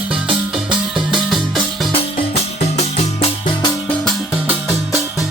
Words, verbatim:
(no speech)